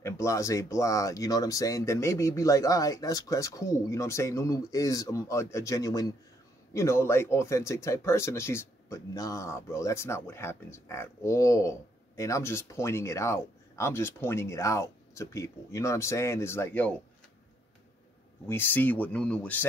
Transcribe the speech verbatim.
and blah, blah, blah, you know what I'm saying? Then maybe it'd be like, all right, that's, that's cool. You know what I'm saying? Nunu is a, a, a genuine, you know, like authentic type person. And she's, but nah, bro, that's not what happens at all. And I'm just pointing it out. I'm just pointing it out to people. You know what I'm saying? It's like, yo, we see what Nunu was saying.